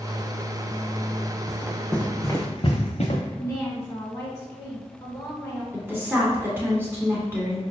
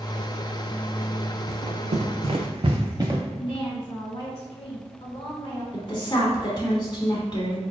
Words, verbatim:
There we saw a white stream a long way up with the sap that turns to nectar.